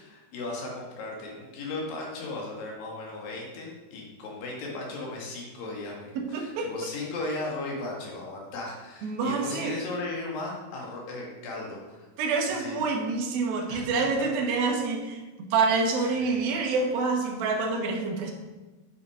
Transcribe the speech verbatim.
y vas a comprarte un kilo de pancho, vas a tener más o menos veinte, y con veinte pancho comes cinco días. Con cinco días no hay pancho, aguantá. Y si quieres sobrevivir más, arroz, eh, caldo. Pero eso es buenísimo, literalmente tenés así para el sobrevivir y después así para cuando querés